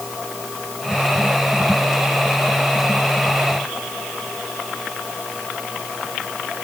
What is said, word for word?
(no speech)